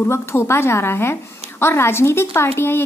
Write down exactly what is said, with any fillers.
पूर्वक थोपा जा रहा है और राजनीतिक पार्टियां ये